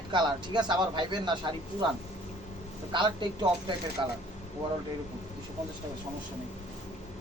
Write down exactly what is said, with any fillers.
Colour, ঠিক আছে? আমার ভাইবেন না শাড়ি পুরান, তো কালারটা একটু অফ টাইপের কালার, ওভারঅলটা এরকম দুশো পঞ্চাশ টাকার, সমস্যা নেই।